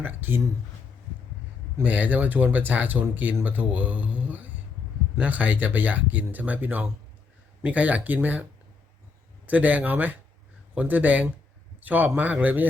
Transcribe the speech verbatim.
กินแหมจะมาชวนประชาชนกินปะโถเอ้ยนะใครจะไปอยากกินใช่ไหมพี่น้องมีใครอยากกินไหมครับเสื้อแดงเอาไหมคนเสื้อแดงชอบมากเลยไม่ใช่